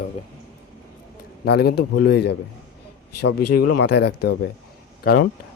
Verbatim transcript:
হবে, নাহলে কিন্তু ভুল হয়ে যাবে। সব বিষয়গুলো মাথায় রাখতে হবে, কারণ